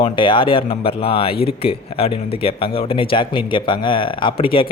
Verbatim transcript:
அவன்கிட்ட யார் யார் நம்பர்லாம் இருக்குது அப்படின்னு வந்து கேட்பாங்க. உடனே ஜாக்லின் கேட்பாங்க, அப்படி கேட்க